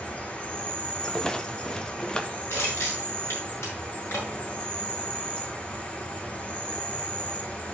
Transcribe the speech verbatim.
(no speech)